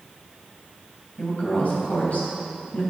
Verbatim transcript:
They were girls, of course. The